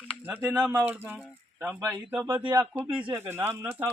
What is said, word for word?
નથી નામ આવડતું રામભાઈ, ઈ તો બધી આ ખૂબી છે કે નામ નથી